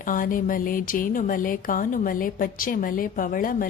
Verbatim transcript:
ಆನೆಮಲೆ, ಜೇನುಮಲೆ, ಕಾನುಮಲೆ, ಪಚ್ಚೆಮಲೆ, ಪವಳಮಲೆ,